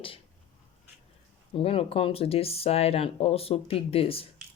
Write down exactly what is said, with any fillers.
I'm going to come to this side and also pick this.